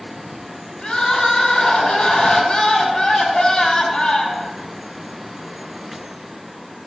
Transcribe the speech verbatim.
(no speech)